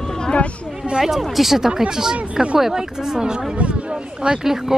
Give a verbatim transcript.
Давайте. Давайте. Тише только, тише. Какое слово? Лайк легко.